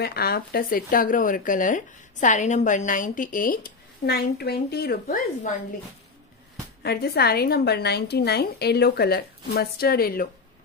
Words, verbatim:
ஆப்டா set ஆகுற ஒரு colour. Sorry number ninety eight, nine twenty rupees only. அடுத்து sorry number ninety nine, yellow colour, mustard yellow.